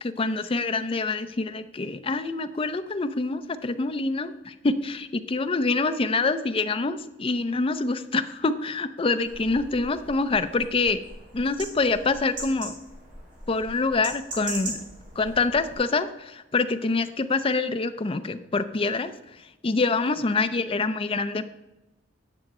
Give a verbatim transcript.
que cuando sea grande va a decir de que, ay, me acuerdo cuando fuimos a Tres Molinos y que íbamos bien emocionados y llegamos y no nos gustó, o de que nos tuvimos que mojar, porque no se podía pasar como por un lugar con, con tantas cosas, porque tenías que pasar el río como que por piedras, y llevamos una hielera muy grande